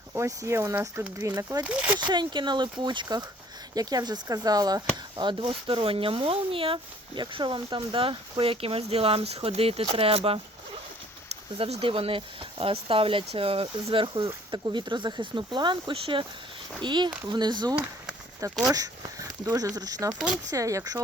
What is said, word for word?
Ось є у нас тут дві накладні кишеньки на липучках. Як я вже сказала, двостороння молнія, якщо вам там да, по якимось ділам сходити треба. Завжди вони ставлять зверху таку вітрозахисну планку ще. І внизу також дуже зручна функція, якщо